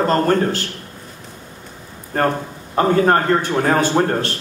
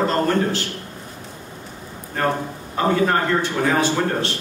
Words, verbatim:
about Windows. Now, I'm not here to announce Windows.